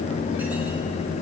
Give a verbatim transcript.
(no speech)